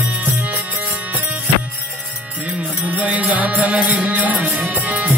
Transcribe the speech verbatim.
Madurai गाथल